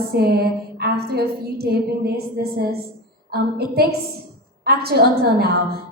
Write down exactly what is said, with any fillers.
Kasi after a few taping days, this is, um, it takes, actually until now,